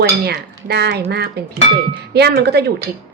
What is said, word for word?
เนี่ยได้มากเป็นพิเศษเนี่ยมันก็จะอยู่ที่